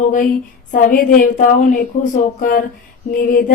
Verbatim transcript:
हो गई। सभी देवताओं ने खुश होकर निवेदन